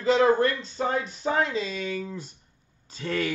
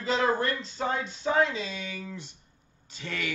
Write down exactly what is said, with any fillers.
got a ringside signings tape.